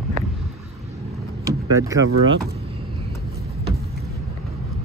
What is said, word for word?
Bed cover up.